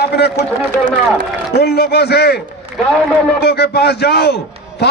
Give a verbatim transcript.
आपने कुछ नहीं करना। उन लोगों से गांव में लोगों के पास जाओ,